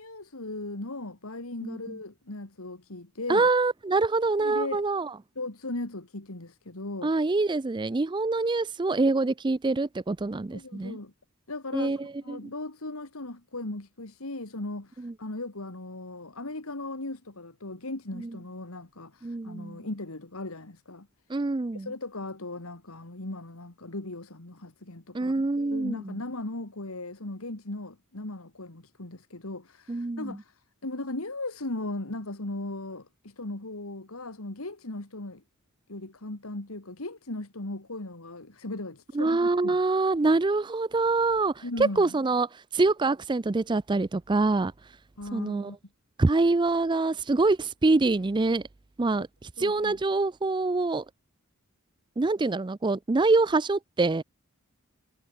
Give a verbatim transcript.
ニュースのバイリンガルのやつを聞いて、ああ、なるほど、なるほど。共通のやつを聞いてるんですけど。ああ、いいですね。日本のニュースを英語で聞いてるってことなんですね。だから、えー、同通の人の声も聞くし、その、うん、あのよくあのアメリカのニュースとかだと現地の人のなんか、うん、あのインタビューとかあるじゃないですか。うん、それとかあとなんかあの今のなんかルビオさんの発言とか、うん、なんか生の声、その現地の生の声も聞くんですけど、うん、なんかでもなんかニュースのなんかその人の方がその現地の人のより簡単というか、現地の人の声の方が全てが聞きやすい。ああ、なるほど。うん、結構その強くアクセント出ちゃったりとか、その会話がすごいスピーディーにね、まあ必要な情報を、なんて言うんだろうな、こう内容をはしょって